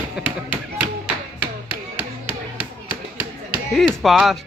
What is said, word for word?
He's fast.